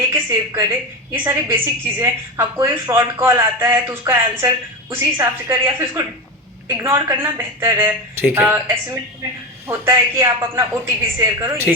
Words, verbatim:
के सेव करें। ये सारी बेसिक चीज़ें हैं। हाँ, कोई फ्रॉड कॉल आता है तो उसका आंसर उसी हिसाब से करें या फिर उसको इग्नोर करना बेहतर है। ठीक है। एसएमएस में होता है कि आप अपना ओटीपी शेयर करो।